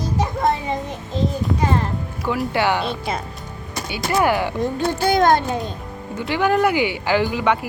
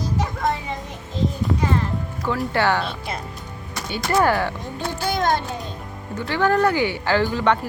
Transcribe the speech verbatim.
এটা ভালো লাগে এইটা কোনটা এটা এটা দুটোই ভালো লাগে দুটোই ভালো লাগে আর ওইগুলো বাকি